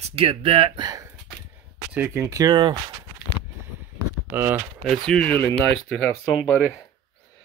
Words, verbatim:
let's get that taken care of. Uh, it's usually nice to have somebody